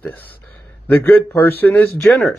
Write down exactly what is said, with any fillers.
this. The good person is generous.